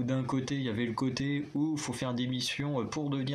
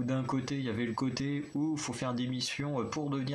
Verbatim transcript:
D'un côté, il y avait le côté où il faut faire des missions pour devenir